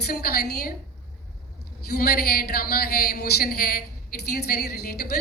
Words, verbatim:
कहानी है, ह्यूमर है, ड्रामा है, इमोशन है, इट फील्स वेरी रिलेटेबल।